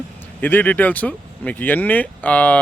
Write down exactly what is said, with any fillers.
ఇది డీటెయిల్స్ మీకు ఇవన్నీ